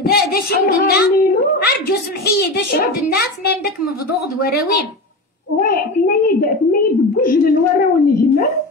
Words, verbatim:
دا دا شدنا ارجو سمحيه دا شدنا ثنان داك مفضوغ دواراوين واه فينا يد فينا يد بوجل نوراو الجمال